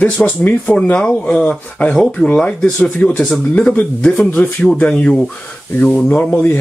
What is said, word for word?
this was me for now. Uh, I hope you like this review. It is a little bit different review than you you normally have.